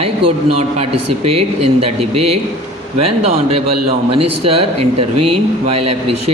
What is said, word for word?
I could not participate in the debate when the Honorable Law Minister intervened while appreciating